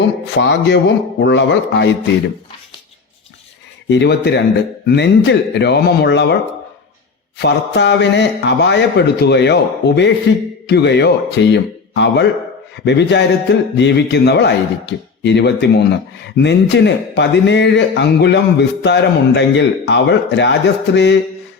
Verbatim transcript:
ഭാഗ്യവും ഉള്ളവൾ ആയിത്തീരും. ഇരുപത്തിരണ്ട്. നെഞ്ചിൽ രോമമുള്ളവൾ ഭർത്താവിനെ അപായപ്പെടുത്തുകയോ ഉപേക്ഷിക്കുകയോ ചെയ്യും. അവൾ വ്യഭിചാരത്തിൽ ജീവിക്കുന്നവളായിരിക്കും. ഇരുപത്തിമൂന്ന്. നെഞ്ചിന് പതിനേഴ് അങ്കുലം വിസ്താരമുണ്ടെങ്കിൽ അവൾ രാജസ്ത്രീ